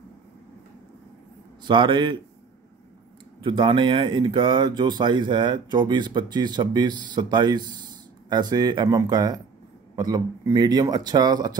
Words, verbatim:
सारे जो दाने हैं इनका जो साइज़ है चौबीस, पच्चीस, छब्बीस, सत्ताईस ऐसे एम एम का है, मतलब मीडियम अच्छा अच्छा